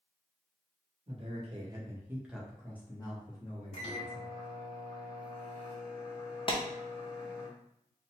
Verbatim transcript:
A barricade had been heaped up across the mouth of Norway Plaza.